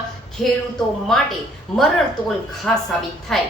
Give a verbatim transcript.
ખેડૂતો માટે મરણતોલ ઘા સાબિત થાય।